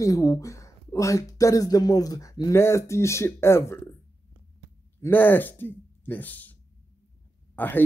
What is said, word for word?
Anywho, like, that is the most nastiest shit ever. Nastiness. I hate